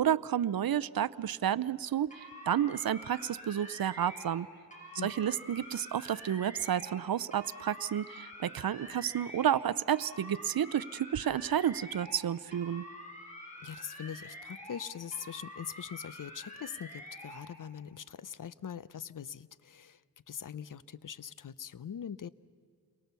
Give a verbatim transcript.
Oder kommen neue, starke Beschwerden hinzu, dann ist ein Praxisbesuch sehr ratsam. Solche Listen gibt es oft auf den Websites von Hausarztpraxen, bei Krankenkassen oder auch als Apps, die gezielt durch typische Entscheidungssituationen führen. Ja, das finde ich echt praktisch, dass es zwischen, inzwischen solche Checklisten gibt, gerade weil man im Stress leicht mal etwas übersieht. Gibt es eigentlich auch typische Situationen, in denen